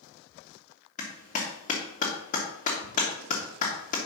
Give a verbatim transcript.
(no speech)